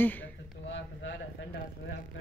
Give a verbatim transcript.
तो आप ज़्यादा ठंडा